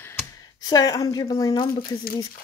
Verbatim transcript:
So I'm dribbling on because it is